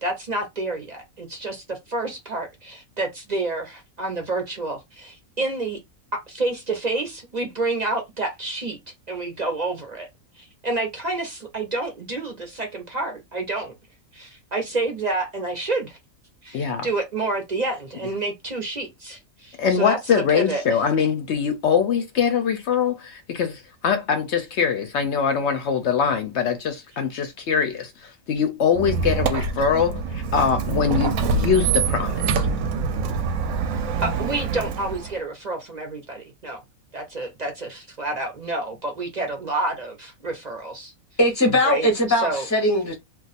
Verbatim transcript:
That's not there yet. It's just the first part that's there on the virtual. In the face-to-face, we bring out that sheet and we go over it. And I kind of, I don't do the second part. I don't. I save that, and I should yeah. do it more at the end and make two sheets. And so what's the, the ratio? I mean, do you always get a referral? Because I, I'm just curious. I know I don't want to hold the line, but I just, I'm just curious. Do you always get a referral uh, when you use the Promise? Uh, we don't always get a referral from everybody. No, that's a that's a flat out no. But we get a lot of referrals. It's about right? it's about so, setting the